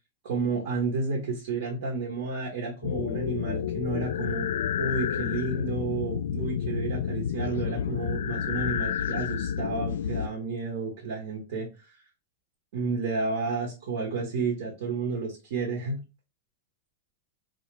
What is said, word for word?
Como antes de que estuvieran tan de moda, era como un animal que no era como, uy, qué lindo, uy, quiero ir a acariciarlo, era como más un animal que asustaba, que daba miedo, que la gente mm, le daba asco o algo así, ya todo el mundo los quiere.